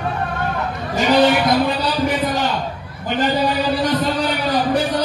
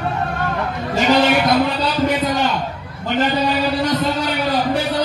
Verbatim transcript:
पुढे चला मंडळाच्या गाड्यांना सहकार्य करा. पुढे चला.